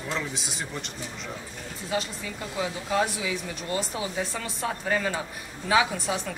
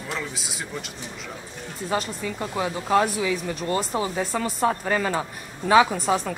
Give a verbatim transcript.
Morali bi se svi početi naoružavati. Izašla snimka koja dokazuje između ostalog da je samo sat vremena nakon sastanka